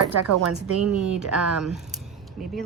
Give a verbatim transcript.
Art Deco ones, they need um, maybe